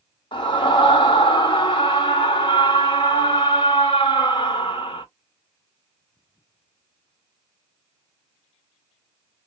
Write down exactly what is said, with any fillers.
(no speech)